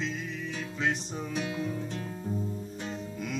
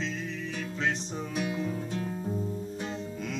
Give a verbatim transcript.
reflexão